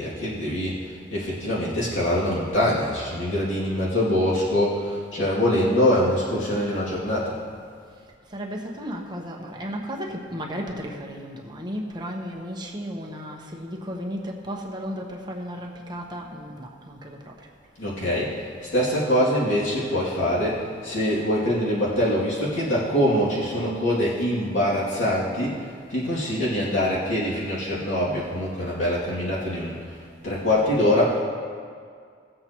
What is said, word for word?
che devi effettivamente scalare una montagna, ci sono i gradini in mezzo al bosco, cioè volendo è un'escursione di una giornata. Sarebbe stata una cosa, è una cosa che magari potrei fare io domani, però ai miei amici una, se gli dico venite apposta da Londra per farvi un'arrampicata, no, non credo proprio. Ok, stessa cosa invece puoi fare se vuoi prendere il battello, visto che da Como ci sono code imbarazzanti, ti consiglio di andare a piedi fino a Cernobbio, comunque una bella camminata di un tre quarti d'ora,